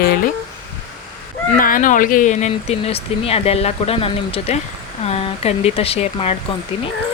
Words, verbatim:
ಹೇಳಿ ನಾನು ಅವಳಿಗೆ ಏನೇನು ತಿನ್ನಿಸ್ತೀನಿ ಅದೆಲ್ಲ ಕೂಡ ನಾನು ನಿಮ್ಮ ಜೊತೆ ಖಂಡಿತ ಶೇರ್ ಮಾಡ್ಕೊತೀನಿ.